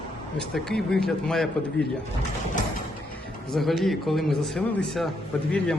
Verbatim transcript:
Ось такий вигляд має подвір'я. Взагалі, коли ми заселилися, подвір'я